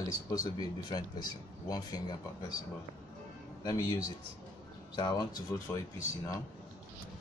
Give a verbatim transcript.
It's supposed to be a different person, one finger per person, but let me use it. So I want to vote for A P C now.